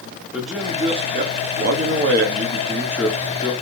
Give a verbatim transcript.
The Jimmy just kept plugging away at me between trips until